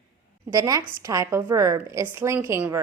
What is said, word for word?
The next type of verb is linking verb.